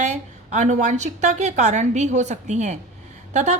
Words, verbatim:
आनुवांशिकता के कारण भी हो सकती हैं तथा